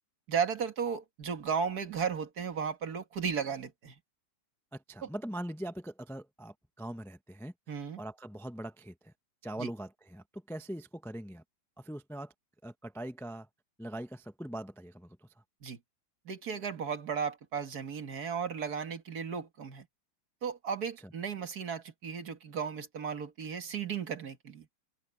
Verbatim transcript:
ज़्यादातर तो जो गाँव में घर होते हैं, वहाँ पर लोग खुद ही लगा लेते हैं। अच्छा, तो मतलब मान लीजिए आप एक अगर आप गाँव में रहते हैं हुँ, और आपका बहुत बड़ा खेत है, चावल जी। उगाते हैं आप, तो कैसे इसको करेंगे आप? और फिर उसमें आप अ, कटाई का, लगाई का सब कुछ बात बताइएगा मेरे को थोड़ा-सा? जी। देखिए, अगर बहुत बड़ा आपके पास ज़मीन है और लगाने के लिए लोग कम हैं, तो अब एक अच्छा, नई मशीन आ चुकी है जो कि गाँव में इस्तेमाल होती है सीडिंग करने के लिए।